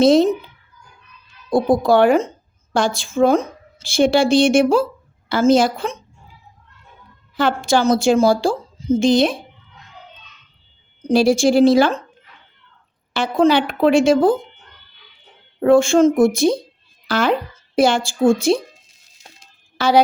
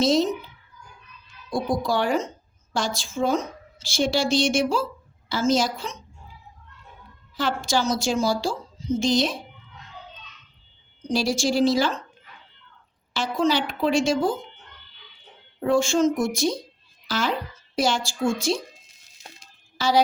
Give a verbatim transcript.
Main উপকরণ পাঁচফোড়ন, সেটা দিয়ে দেব আমি এখন হাফ চামচের মতো দিয়ে নেড়ে চেড়ে নিলাম। এখন অ্যাড করে দেব রসুন কুচি আর পেঁয়াজ কুচি। আর